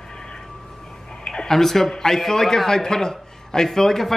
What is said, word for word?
I'm just gonna, I feel like if I put a, I feel like if I